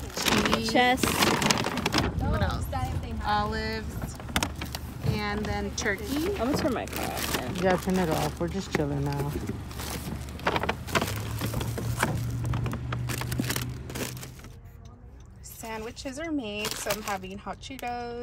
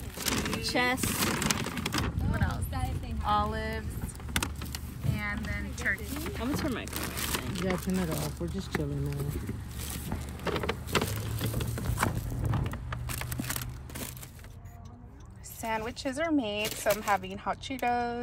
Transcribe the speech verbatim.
chest. What else? Olives. And then turkey. I'm gonna turn my car off then. Yeah, turn it off. We're just chilling now. Sandwiches are made, so I'm having hot Cheetos.